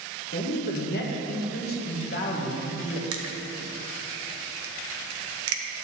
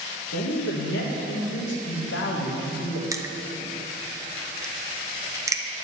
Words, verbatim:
only for the net increase in value of zero.